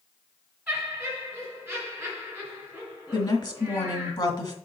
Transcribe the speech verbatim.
The next morning brought the